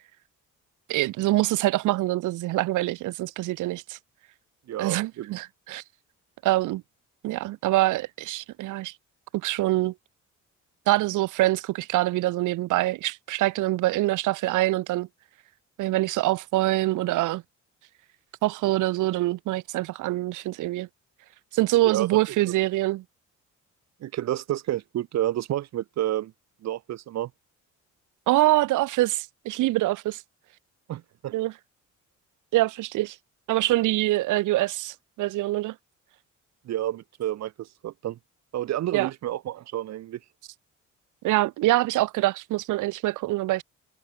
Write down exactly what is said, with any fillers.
Äh, so musst du's halt auch machen, sonst ist es ja langweilig, äh, sonst passiert ja nichts. Also, Ja, eben. ähm, ja, aber ich ja, ich gucke schon grade so Friends gucke ich grade wieder so nebenbei. Ich st steige dann bei irgend 'ner Staffel ein und dann, we wenn ich so aufräume oder koche oder so, dann mache ich das einfach an. Ich finde es irgendwie sind so Ja, so das ist das. Wohlfühlserien. Okay, das das kenne ich gut, ja. Das mache ich mit, ähm, The Office immer. Oh, The Office. Ich liebe The Office. Ja. Ja, verstehe ich. Aber schon die, äh, US-Version, oder? Ja, mit, äh, Michael Scott dann. Aber die andere will Ja. ich mir auch mal anschauen eigentlich. Ja, ja, habe ich auch gedacht, muss man eigentlich mal gucken, aber ich